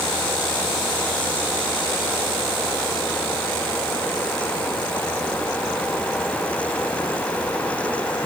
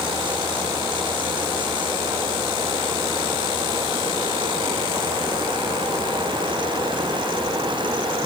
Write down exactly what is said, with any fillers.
(no speech)